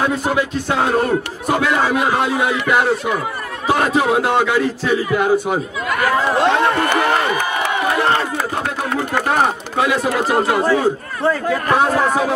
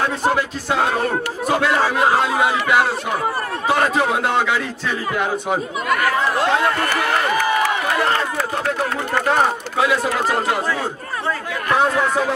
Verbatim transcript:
हामी सबै किसान हौ, सबैलाई हामीलाई बाली नाली प्यारो छ, तर त्योभन्दा अगाडि चेली प्यारो छन्। कहिले बुझ्दैन, कहिले आज तपाईँको मूर्खता कहिलेसम्म चल्छ हजुर? पाँच वर्षमा